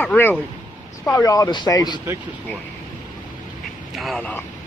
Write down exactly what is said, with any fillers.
Not really. It's probably all the safe. What are the pictures for? I don't know.